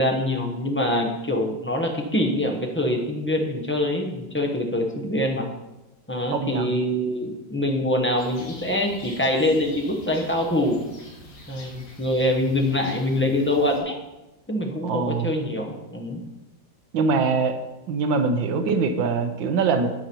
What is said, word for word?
gian nhiều, nhưng mà kiểu nó là cái kỷ niệm cái thời sinh viên mình chơi ấy, mình chơi từ cái thời sinh viên mà. Đó, Công thì nhận. mình mùa nào mình cũng sẽ chỉ cày lên những cái bức danh cao thủ. Ờ, rồi mình dừng lại mình lấy cái dấu ấn ấy, chứ mình cũng Ồ. không có chơi nhiều. Ừ. nhưng mà nhưng mà mình hiểu cái việc là kiểu nó là một